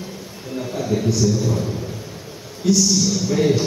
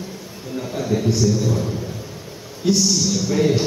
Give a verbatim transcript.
On n'a pas de questions. Ici, vous voyez.